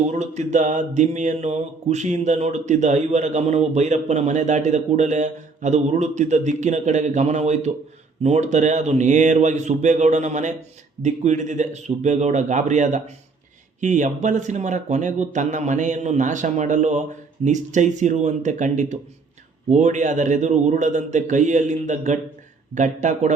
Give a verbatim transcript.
ಉರುಳುತ್ತಿದ್ದ ದಿಮ್ಮಿಯನ್ನು ಖುಷಿಯಿಂದ ನೋಡುತ್ತಿದ್ದ ಐವರ ಗಮನವು ಭೈರಪ್ಪನ ಮನೆ ದಾಟಿದ ಕೂಡಲೇ ಅದು ಉರುಳುತ್ತಿದ್ದ ದಿಕ್ಕಿನ ಕಡೆಗೆ ಗಮನ ಹೋಯಿತು. ನೋಡ್ತಾರೆ, ಅದು ನೇರವಾಗಿ ಸುಬ್ಬೇಗೌಡನ ಮನೆ ದಿಕ್ಕು ಹಿಡಿದಿದೆ. ಸುಬ್ಬೇಗೌಡ ಗಾಬರಿಯಾದ. ಈ ಹೆಬ್ಬಲಸಿನ ಮರ ಕೊನೆಗೂ ತನ್ನ ಮನೆಯನ್ನು ನಾಶ ಮಾಡಲು ನಿಶ್ಚಯಿಸಿರುವಂತೆ ಕಂಡಿತು. ಓಡಿ ಅದರೆದುರು ಉರುಳದಂತೆ ಕೈಯಲ್ಲಿಂದ ಗಟ್ ಗಟ್ಟ ಕೊಡ